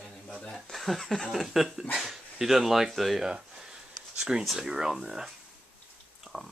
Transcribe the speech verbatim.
anything about that. Um, he doesn't like the uh, screensaver on the um,